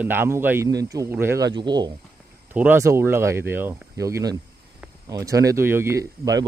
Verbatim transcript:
나무가 있는 쪽으로 해가지고 돌아서 올라가야 돼요. 여기는 어, 전에도 여기 말벌